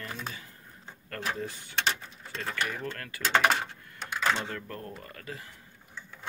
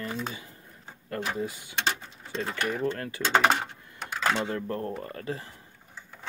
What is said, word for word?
end of this SATA cable into the motherboard.